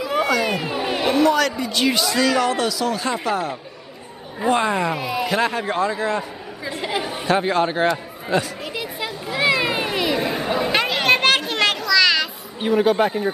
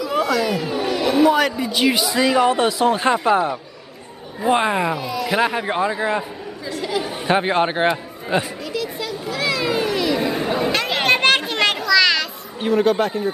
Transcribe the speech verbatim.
Good. What did you sing all those songs? High five. Wow. Can I have your autograph? Can I have your autograph? You did so good. I'm gonna go back in my class. You wanna go back in your